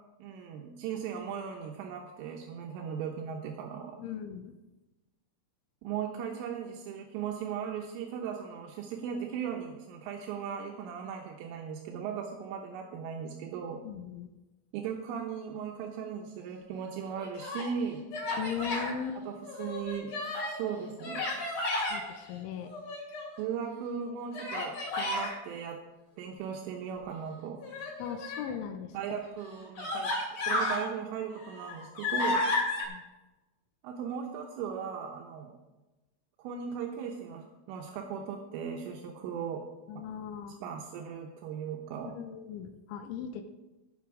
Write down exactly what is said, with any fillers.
うん、人生思うようにいかなくて、その辺の病気になってからは。うん、もう一回チャレンジする気持ちもあるし、ただその出席ができるようにその体調が良くならないといけないんですけど、まだそこまでなってないんですけど、うん、医学科にもう一回チャレンジする気持ちもあるし、あと普通に、そうですね。そうですね。数学もちょっと気になってや勉強してみようかなと。あ、そうなんですね。大学に入る、それも大学に入ることなんですけど、あともう一つは、あの、公認会計士の、の資格を取って就職をスパンするというか。うん、あ、いいです。